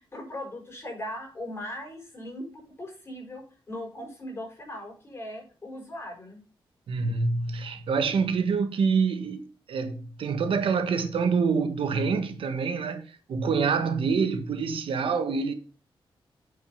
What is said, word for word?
para o produto chegar o mais limpo possível no consumidor final, que é o usuário, né? Uhum. Eu acho incrível que é, tem toda aquela questão do, do Hank também, né? O cunhado dele, policial, ele